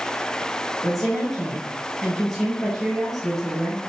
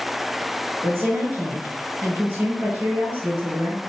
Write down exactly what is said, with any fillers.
Let's say anything and continue by curiosity to learn.